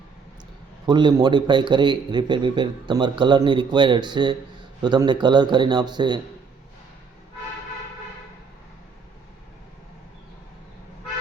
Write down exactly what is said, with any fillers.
Fully modify કરી repair બિપેર તમારે કલરની રિક્વાયર્ડ છે તો તમને કલર કરીને આપશે.